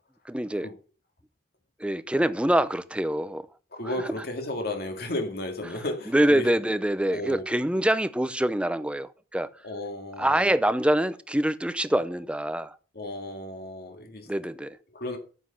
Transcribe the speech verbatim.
근데 인제 어. 예 걔네 문화가 그렇대요. 그걸 그렇게 해석을 하네요, 걔네 문화에서는. 예. 네네네네네네. 그러니까 어. 굉장히 보수적인 나라인 거예요. 그러니까 아예 어. 남자는 귀를 뚫지도 않는다. 어 이게 네네네. 그런